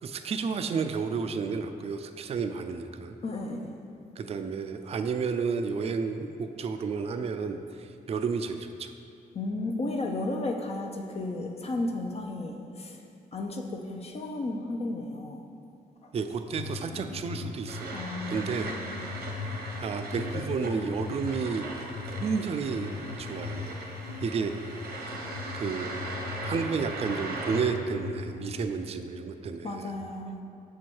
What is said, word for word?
스키 좋아하시면 겨울에 오시는 게 낫고요. 스키장이 많으니까. 네. 그 다음에 아니면은 여행 목적으로만 하면 여름이 제일 좋죠. 음, 오히려 여름에 가야지 그 산 정상이 안 춥고 되게 시원하겠네요. 예, 그때도 살짝 추울 수도 있어요. 근데 아, 밴쿠버는 여름이 굉장히 좋아요. 이게 그 한국은 약간 좀 공해 때문에 미세먼지 이런 것 때문에 맞아요.